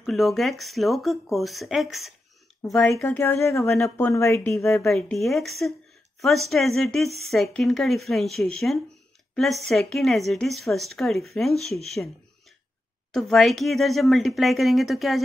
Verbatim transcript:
log x log cos x। y का क्या हो जाएगा one upon Y D Y by D x, first as it is second का differentiation plus second as it is first का differentiation. तो y की इधर जब मल्टीप्लाई करेंगे तो क्या